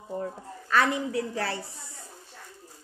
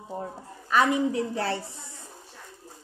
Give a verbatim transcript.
four, anim din guys.